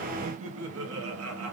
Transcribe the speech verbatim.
(no speech)